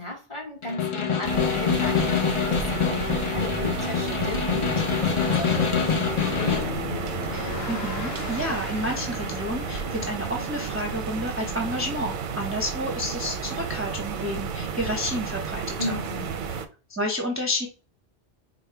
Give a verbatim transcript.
Nachfragen ganz normal Mhm. Ja, in manchen Regionen wird eine offene Fragerunde als Engagement, anderswo ist es Zurückhaltung wegen Hierarchien verbreiteter. Solche Unterschiede